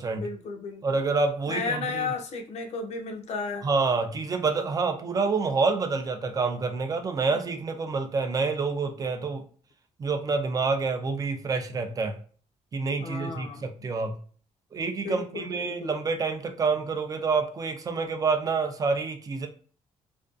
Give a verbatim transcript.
बिल्कुल और बिल्कुल। अगर आप वही नया नया कंटिन्यू, सीखने को भी मिलता है। हाँ चीजें बदल, हाँ पूरा वो माहौल बदल जाता है काम करने का, तो नया सीखने को मिलता है, नए लोग होते हैं, तो जो अपना दिमाग है वो भी फ्रेश रहता है कि नई चीजें सीख हाँ सकते हो आप। एक ही कंपनी बिल्कुल में बिल्कुल। लंबे टाइम तक काम करोगे तो आपको एक समय के बाद ना सारी चीजें